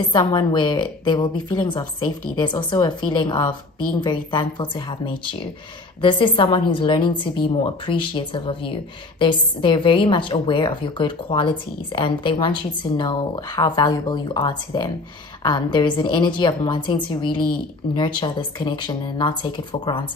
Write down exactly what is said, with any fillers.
someone where there will be feelings of safety. There's also a feeling of being very thankful to have met you. This is someone who's learning to be more appreciative of you. There's, they're very much aware of your good qualities, and they want you to know how valuable you are to them. Um, there is an energy of wanting to really nurture this connection and not take it for granted.